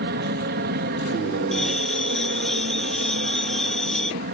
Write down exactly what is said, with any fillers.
(no speech)